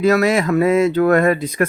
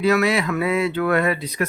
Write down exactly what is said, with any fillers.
video में हमने जो है डिस्कस